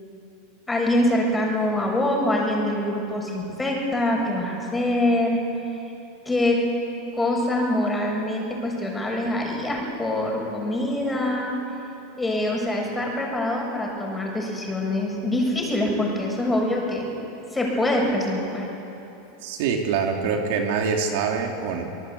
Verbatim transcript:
alguien cercano a vos o alguien del grupo se infecta, ¿qué vas a hacer? ¿Qué cosas moralmente cuestionables harías por comida? Eh, o sea, estar preparado para tomar decisiones difíciles, porque eso es obvio que se puede presentar. Sí, claro, creo que nadie sabe o